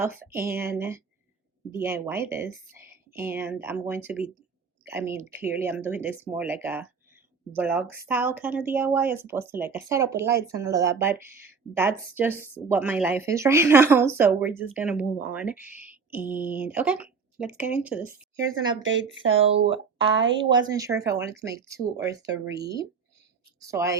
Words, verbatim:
and D I Y this. And I'm going to be, I mean, clearly I'm doing this more like a vlog style kind of D I Y as opposed to like a setup with lights and all of that, but that's just what my life is right now, so we're just gonna move on. And okay, let's get into this. Here's an update. So I wasn't sure if I wanted to make two or three, so I